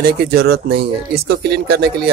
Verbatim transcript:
की जरूरत नहीं है। इसको क्लीन करने के लिए